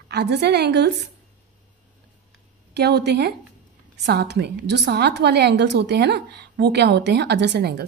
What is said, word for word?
other side angles क्या होते हैं? साथ में, जो साथ वाले एंगल्स होते हैं ना, वो क्या होते हैं? Other side angles.